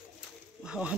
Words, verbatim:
Oh,